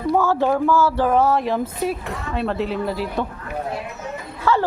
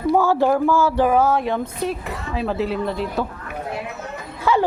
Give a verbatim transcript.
Mother, mother, I am sick. Ay, madilim na dito. Hello.